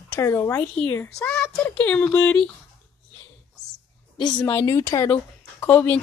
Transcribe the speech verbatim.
turtle right here. Say hi to the camera, buddy. Yes. This is my new turtle, Kobe and